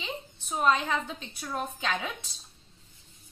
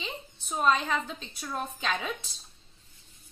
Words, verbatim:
Okay, so I have the picture of carrot.